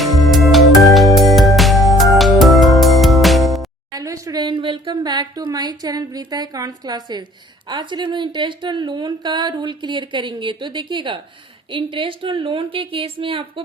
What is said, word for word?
Hello student, welcome back to my channel Vinita accounts classes. आज चलिए हम इंटरेस्ट ऑन लोन का रूल क्लियर करेंगे। तो देखिएगा, इंटरेस्ट ऑन लोन के केस में आपको